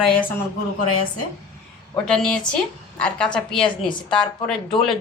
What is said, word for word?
আছে, আমার গুঁড়ো করাই আছে, ওটা নিয়েছি আর কাঁচা পেঁয়াজ নিয়েছি। তারপরে ডোলে